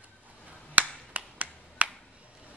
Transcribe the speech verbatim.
(no speech)